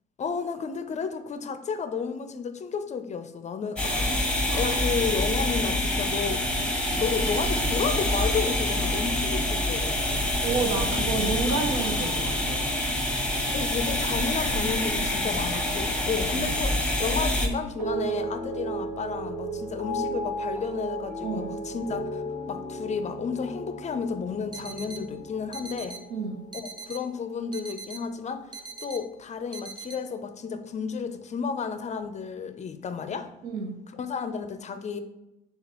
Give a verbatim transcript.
어, 나 근데 그래도 그 자체가 너무 진짜 충격적이었어. 나는, 어, 그 영화는 나 진짜 뭐, 너, 너한테 보라고 말도 못해. 나 너무 충격적이야. 오, 나 그거 인간이라는 영화. 어, 되게 잔인한 장면들이 진짜 많았고. 어, 근데 또 영화 중간중간에 아들이랑 아빠랑 막 진짜 음식을 막 발견해가지고 막 어, 진짜 막 둘이 막 엄청 행복해하면서 먹는 장면들도 있기는 한데, 응, 어, 그런 부분들도 있긴 하지만 또 다른 막 길에서 막 진짜 굶주려서 굶어가는 사람들이 있단 말이야? 응. 그런 사람들한테 자기